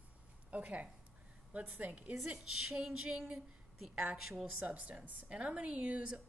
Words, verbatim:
Okay, let's think. Is it changing the actual substance? And I'm going to use